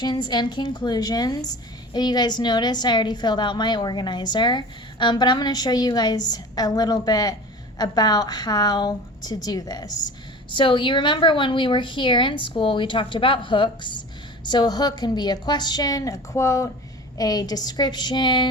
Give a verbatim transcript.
and conclusions. If you guys noticed, I already filled out my organizer, um, but I'm going to show you guys a little bit about how to do this. So you remember when we were here in school, we talked about hooks. So a hook can be a question, a quote, a description,